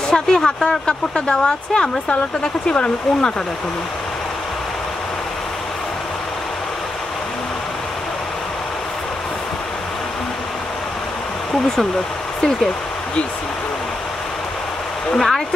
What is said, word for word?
সাথে হাতার কাপড়টা দেওয়া আছে। আমরা সালোয়ারটা দেখাচ্ছি, এবার আমি ওড়নাটা দেখাবো। খুবই সুন্দর সিল্কের। জি সিল্কের। আমি আরেকটা